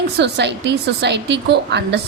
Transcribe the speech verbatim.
society society को understand